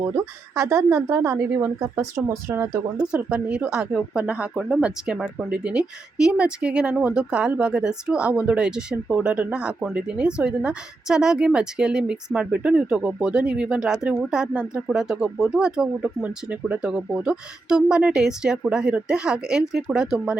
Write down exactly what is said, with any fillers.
ಅದಾದ ನಂತರ ನಾನಿಲ್ಲಿ ಒಂದು ಕಪ್ಪಷ್ಟು ಮೊಸರನ್ನ ತೊಗೊಂಡು ಸ್ವಲ್ಪ ನೀರು ಹಾಗೆ ಉಪ್ಪನ್ನು ಹಾಕ್ಕೊಂಡು ಮಜ್ಜಿಗೆ ಮಾಡ್ಕೊಂಡಿದ್ದೀನಿ. ಈ ಮಜ್ಜಿಗೆಗೆ ನಾನು ಒಂದು ಕಾಲು ಭಾಗದಷ್ಟು ಆ ಒಂದು ಡೈಜೆಷನ್ ಪೌಡರನ್ನು ಹಾಕ್ಕೊಂಡಿದ್ದೀನಿ. ಸೊ ಇದನ್ನು ಚೆನ್ನಾಗಿ ಮಜ್ಜಿಗೆಯಲ್ಲಿ ಮಿಕ್ಸ್ ಮಾಡಿಬಿಟ್ಟು ನೀವು ತೊಗೋಬೋದು. ನೀವು ಇವನ್ ರಾತ್ರಿ ಊಟ ಆದ ನಂತರ ಕೂಡ ತೊಗೋಬೋದು ಅಥವಾ ಊಟಕ್ಕೆ ಮುಂಚೆನೇ ಕೂಡ ತೊಗೋಬೋದು. ತುಂಬಾ ಟೇಸ್ಟಿಯಾಗಿ ಕೂಡ ಇರುತ್ತೆ, ಹಾಗೆ ಹೆಲ್ತ್ಗೆ ಕೂಡ ತುಂಬಾ